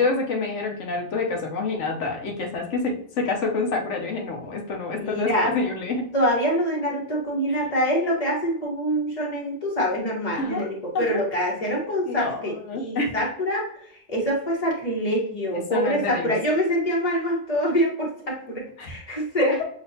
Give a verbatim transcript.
Desde que me dijeron que Naruto se casó con Hinata y que sabes que se, se casó con Sakura, yo dije, no, esto no, esto no Mira, es posible. Todavía lo de Naruto con Hinata es lo que hacen con un shonen, tú sabes, normal, genérico, pero lo que hicieron con Sasuke no. y Sakura, eso fue sacrilegio. Eso Pobre no Sakura, yo me sentía mal más todavía por Sakura. O sea...